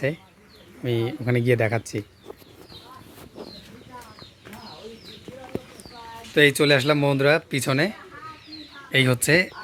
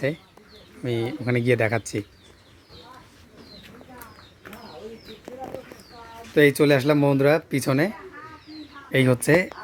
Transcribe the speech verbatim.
আমি ওখানে গিয়ে দেখাচ্ছি। তো এই চলে আসলাম বন্ধুরা পিছনে, এই হচ্ছে